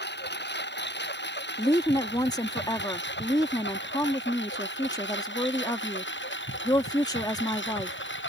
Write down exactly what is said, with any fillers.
Leave him at once and forever. Leave him and come with me to a future that is worthy of you, your future as my wife.